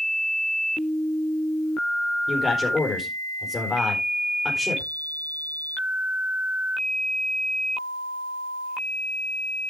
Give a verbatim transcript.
You got your orders, and so have I. Up ship.